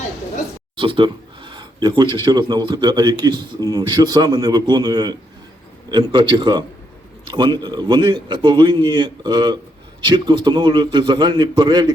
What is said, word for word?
Сестер, я хочу ще раз наголосити, а які, ну, що саме не виконує ем ка че ха. Вони, вони повинні е, чітко встановлювати загальний перелік